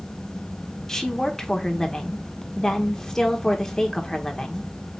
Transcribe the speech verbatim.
She worked for her living, then still for the sake of her living.